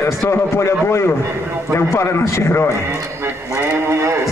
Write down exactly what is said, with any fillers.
З того поля бою, де впали наші герої.